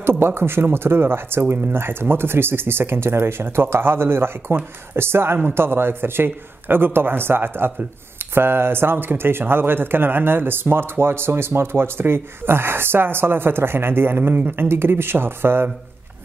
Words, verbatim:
حطوا ببالكم شنو موتوريلا راح تسوي من ناحيه الموتو ثلاثمية وستين سكند جنريشن. اتوقع هذا اللي راح يكون الساعه المنتظره اكثر شيء عقب طبعا ساعه ابل. فسلامتكم تعيشون. هذا بغيت اتكلم عنه، السمارت واتش، سوني سمارت واتش ثلاثة. ساعه صار لها فتره الحين عندي، يعني من عندي قريب الشهر، ف